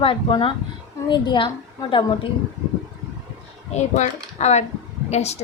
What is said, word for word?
বাটবো না, মিডিয়াম মোটামুটি। এরপর আবার গ্যাসটা